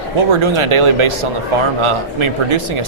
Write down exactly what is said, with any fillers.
What we're doing on a daily basis on the farm, uh, I mean, producing a